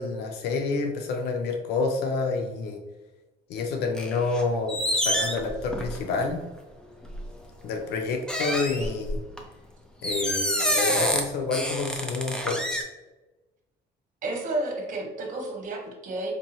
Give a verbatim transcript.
en la serie empezaron a cambiar cosas y, y eso terminó sacando al actor principal del proyecto y eh, la verdad que eso igual como que se me un poco. Eso es que estoy confundida porque hay